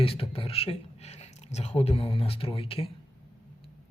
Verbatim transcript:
сто перший. Заходимо в настройки.